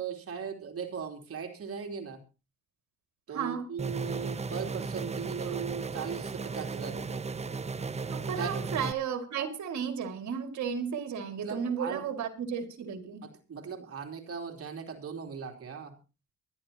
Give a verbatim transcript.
तो शायद देखो हम फ्लाइट से जाएँगे ना, तो हाँ। उसमें पर पर्सन मिनिमम चालीस से पचास हज़ार रुपए। हाँ, पर हम फ्लाइ फ्लाई अ, फ्लाइट से नहीं जाएँगे, हम ट्रेन से ही जाएँगे। तुमने मतलब बोला आन वो बात मुझे अच्छी लगी। मत मतलब आने का और जाने का दोनों मिला के, हाँ।